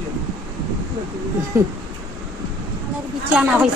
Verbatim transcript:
বিছানা হয়েছে